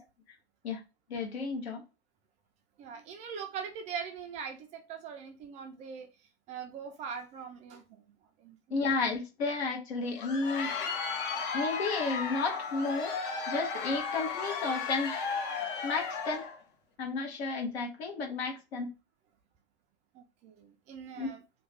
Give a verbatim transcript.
Yeah, they are doing job. Yeah, in a locality, they are in any I T sectors or anything, or they uh, go far from your home or anything. Yeah, it's there actually. Um, maybe not more, just eight companies or ten, max ten. I'm not sure exactly, but max ten. Okay. In uh, Mm.